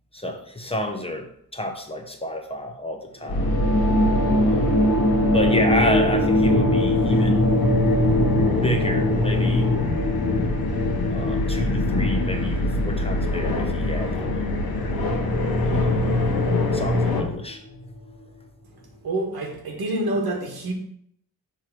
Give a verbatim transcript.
So his songs are tops like Spotify all the time. But yeah, I, I think he would be even bigger, maybe uh, two to three, maybe even four times bigger if he had um, songs in English. Oh, I, I didn't know that he